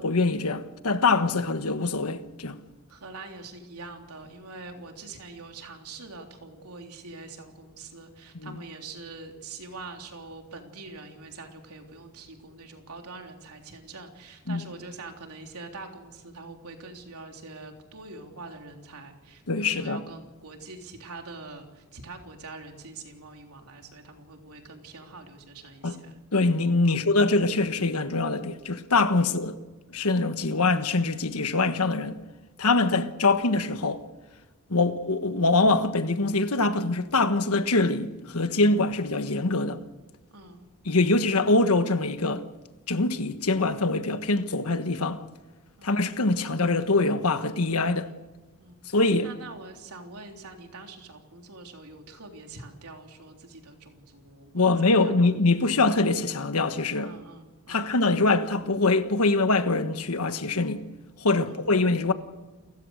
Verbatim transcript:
不愿意这样，但大公司考虑就无所谓这样。荷兰也是一样的，因为我之前有尝试的投过一些小公司，他们也是希望收本地人，因为这样就可以不用提供那种高端人才签证。但是我就想，可能一些大公司它会不会更需要一些多元化的人才？对，是的。要跟国际其他的其他国家人进行贸易往来，所以他们会不会更偏好留学生一些？啊、对你你说的这个确实是一个很重要的点，就是大公司是那种几万甚至几几十万以上的人，他们在招聘的时候，我我我往往和本地公司一个最大不同是，大公司的治理和监管是比较严格的，嗯，尤尤其是欧洲这么一个整体监管氛围比较偏左派的地方，他们是更强调这个多元化和 D E I 的，所以那那我想问一下，你当时找工作的时候有特别强调说自己的种族？我没有，你你不需要特别强调，其实。他看到你是外国，他不会不会因为外国人去而歧视你，或者不会因为你是外。